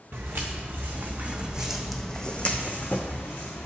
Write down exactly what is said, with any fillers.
(no speech)